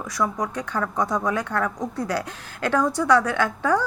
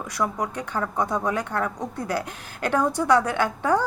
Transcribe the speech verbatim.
সম্পর্কে খারাপ কথা বলে, খারাপ উক্তি দেয়। এটা হচ্ছে তাদের একটা